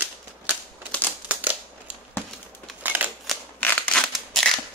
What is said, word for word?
(no speech)